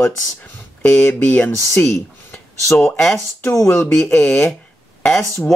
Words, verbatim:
A, B, and C. So S two will be A, S one